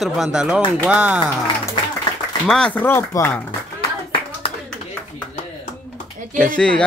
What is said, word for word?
Otro pantalón, guau. Más ropa. Que siga.